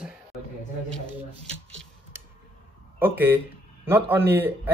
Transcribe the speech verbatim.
Okay, not only